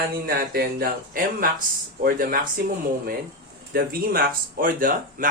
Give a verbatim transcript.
Anin natin ng M max or the maximum moment, the V max or the